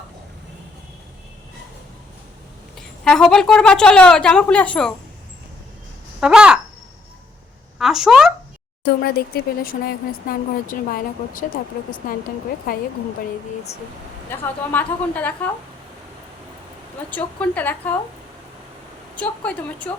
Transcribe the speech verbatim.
হ্যাঁ হবল করবা, চলো জামা খুলে আসো বাবা, আসো। তোমরা দেখতে পেলে সোনা এখানে স্নান করার জন্য বায়না করছে, তারপরে ওকে স্নান টান করে খাইয়ে ঘুম পাড়িয়ে দিয়েছি। দেখাও তোমার মাথা কোনটা, দেখাও তোমার চোখ কোনটা, দেখাও চোখ কই তোমার চোখ,